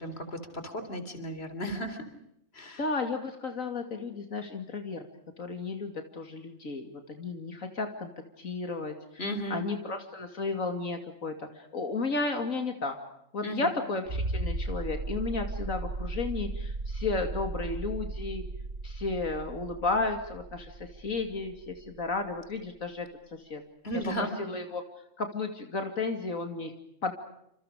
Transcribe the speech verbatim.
Прям какой-то подход найти, наверное. Да, я бы сказала, это люди, знаешь, интроверты, которые не любят тоже людей. Вот они не хотят контактировать, Мгм. они просто на своей волне какой-то. У у меня у меня не так. Вот я Мгм. такой общительный человек, и у меня всегда в окружении все добрые люди, все улыбаются, вот наши соседи, все всегда рады. Вот видишь, даже этот сосед. Я Да. попросила его копнуть гортензии, он мне их под